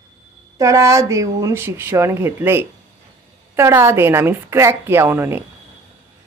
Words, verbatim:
तड़ा देऊन शिक्षण घेतले। तड़ा देना मीन्स क्रैक किया उन्होंने।